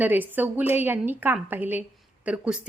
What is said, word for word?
नरेश चौगुले यांनी काम पाहिले तर कुस्ती